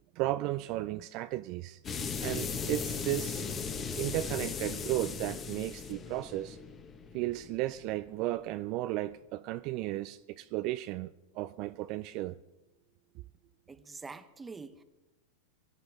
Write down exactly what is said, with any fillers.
problem solving strategies. And it's this interconnected growth that makes the process feels less like work and more like a continuous exploration of my potential. Exactly.